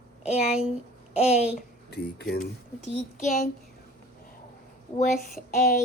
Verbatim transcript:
and a deacon. Deacon with a